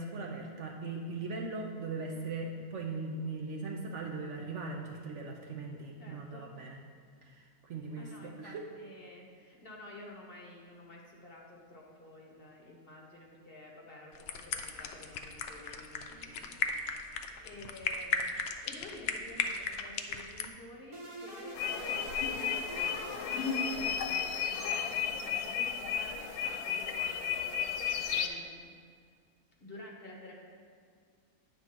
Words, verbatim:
scuola aperta e il livello doveva essere, poi negli esami statali doveva arrivare a un certo livello, altrimenti certo. non andava bene. Quindi questo. Ah, no, eh, no, no, io non ho mai, non ho mai superato troppo il, il margine perché, vabbè, ero sempre stata e, e devo dire che io durante la terapia